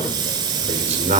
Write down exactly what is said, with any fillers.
A gente